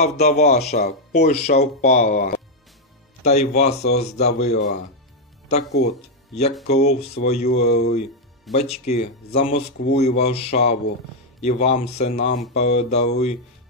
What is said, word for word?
Правда ваша, Польща впала, та й вас роздавила. Так от, як кров свою лили, батьки за Москву і Варшаву, і вам, синам, передали